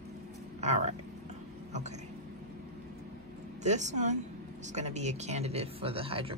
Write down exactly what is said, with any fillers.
All right, okay. This one is gonna be a candidate for the Hydro